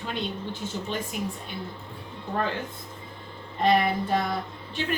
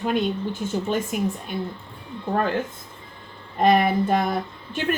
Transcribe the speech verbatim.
honey, which is your blessings and growth. And uh, Jupiter